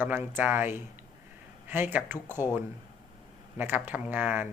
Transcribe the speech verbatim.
กำลังใจให้กับทุกคนนะครับทำงาน